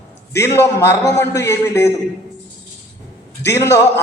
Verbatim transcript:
దీనిలో మర్మం అంటూ ఏమీ లేదు. దీనిలో